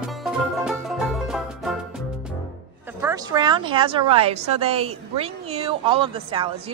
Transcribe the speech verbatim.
The first round has arrived, so they bring you all of the salads. You